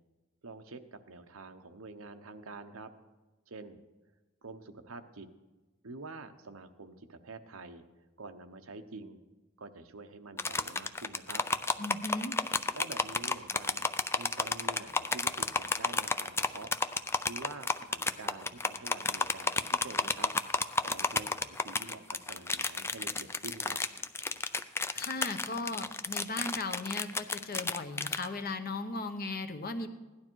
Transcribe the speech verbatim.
ลองเช็คกับแนวทางของหน่วยงานทางการครับ เช่นกรมสุขภาพจิตหรือว่าสมาคมจิตแพทย์ไทยก่อนนำมาใช้จริงก็จะช่วยให้มั่นใจมากขึ้นนะครับอือฮึแล้วแบบนี้เนี่ยมีกรณีไหนที่รู้สึกอยากได้แนวทางเฉพาะหรือว่าสถานการณ์ที่ทำให้อยากมีการพิเศษนะครับลองช่วยหาวิธีที่เหมาะกับกรณีนั้นให้ละเอียดขึ้นครับค่ะก็ในบ้านเราเนี่ยก็จะเจอบ่อยนะคะเวลาน้องงอแงหรือว่ามี